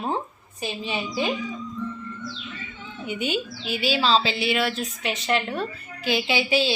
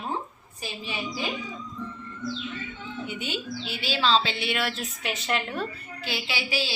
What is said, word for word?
సేమియా అయితే ఇది ఇది మా పెళ్లి రోజు స్పెషల్ కేక్ అయితే